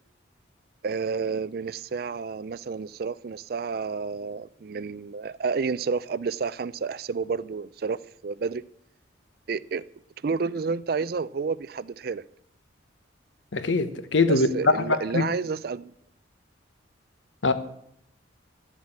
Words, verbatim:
آه، من الساعة مثلا انصراف من الساعة من أي انصراف قبل الساعة خمسة احسبه برضو انصراف بدري. إيه- إيه، طول الرولز اللي أنت عايزها وهو بيحددها لك. اكيد اكيد بس وبيشرح اللي لك اللي أنا عايز أسأل اه